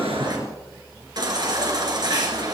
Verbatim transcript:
(no speech)